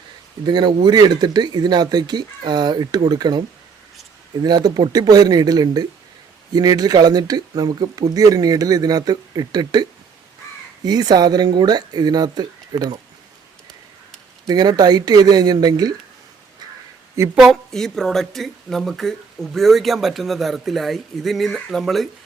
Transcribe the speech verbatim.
ഇതിങ്ങനെ ഊരി എടുത്തിട്ട് ഇതിനകത്തേക്ക് ഇട്ട് കൊടുക്കണം. ഇതിനകത്ത് പൊട്ടിപ്പോയൊരു നീഡിലുണ്ട്. ഈ നീഡിൽ കളഞ്ഞിട്ട് നമുക്ക് പുതിയൊരു നീഡിൽ ഇതിനകത്ത് ഇട്ടിട്ട് ഈ സാധനം കൂടെ ഇതിനകത്ത് ഇടണം. ഇതിങ്ങനെ ടൈറ്റ് ചെയ്ത് കഴിഞ്ഞിട്ടുണ്ടെങ്കിൽ ഇപ്പം ഈ പ്രോഡക്റ്റ് നമുക്ക് ഉപയോഗിക്കാൻ പറ്റുന്ന തരത്തിലായി. ഇതിനി നമ്മൾ